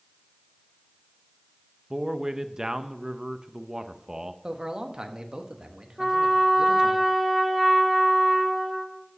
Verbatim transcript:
Thor waded down the river to the waterfall. Over a long time, they both of them went hunting about Little John.